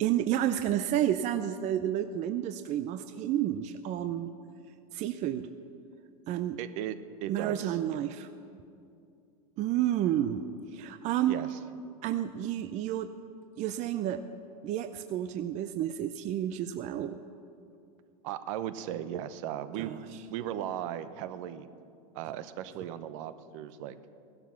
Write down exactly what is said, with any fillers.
In, yeah, I was going to say, it sounds as though the local industry must hinge on seafood and it, it, it maritime does. life. Mm. Um, yes. And you, you're, you're saying that the exporting business is huge as well? I, I would say yes. Uh, we, we rely heavily, uh, especially on the lobsters, like